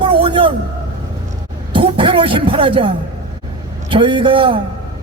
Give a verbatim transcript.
오 년 두 표로 심판하자. 저희가